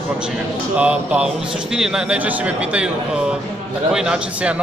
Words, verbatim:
kočime. Pa u suštini najčešće me pitaju na koji način se ja